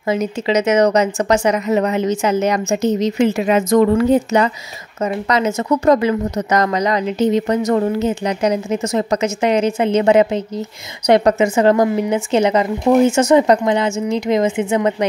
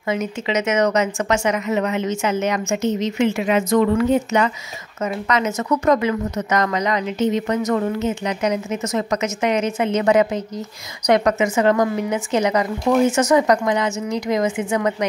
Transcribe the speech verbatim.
आणि तिकडे त्या दोघांचं पसारा हलवा हलवी चाललं आहे. आमचा टी व्ही फिल्टरात जोडून घेतला कारण पाण्याचा खूप प्रॉब्लेम होत होता आम्हाला आणि टी व्ही पण जोडून घेतला. त्यानंतर इथं स्वयंपाकाची तयारी चालली आहे बऱ्यापैकी. स्वयंपाक तर सगळं मम्मींनाच केला कारण पोळीचा स्वयंपाक मला अजून नीट व्यवस्थित जमत नाही.